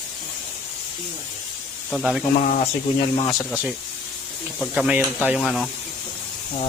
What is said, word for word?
Ito, ang dami kong mga sigunyal mga sir, kasi kapag ka mayroon tayong ano